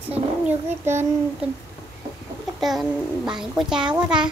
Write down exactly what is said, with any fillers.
Sao giống như cái tên, tên cái tên bạn của cha quá ta.